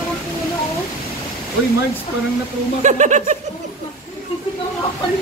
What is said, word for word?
Uy, Marge, parang na-trauma ka na.